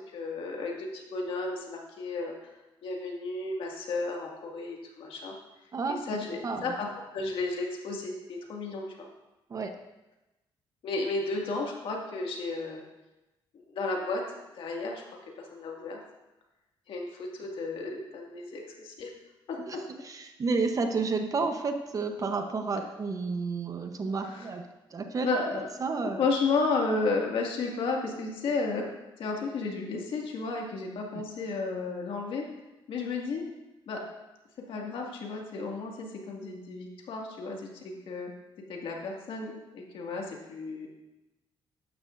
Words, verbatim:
heu, avec deux petits bonhommes, c'est marqué, heu: «Bienvenue ma sœur en Corée» et tout machin Ah, et ça je l'ai ça sympa. par contre, je l'ai je l'ai exposé. Il est trop mignon, tu vois? Ouais. Mais mais dedans, je crois que j'ai, heu, dans la boîte derrière, je crois que personne l'a ouverte. Il y a une photo de d'un de mes ex aussi. Mais ça te gêne pas en fait, heu, par rapport à ton, heu, ton mari ac actuel de Bah, mettre ça, heu? franchement, heu, bah, je sais pas parce que tu sais, heu, c'est un truc que j'ai dû laisser, tu vois? Et que j'ai pas Ouais. pensé, heu, l'enlever. Mais je me dis: «Bah, c'est pas grave», tu vois? C'est au moins, tu sais, c'est comme des des victoires, tu vois? Tu sais que tu étais avec la personne et que voilà, c'est plus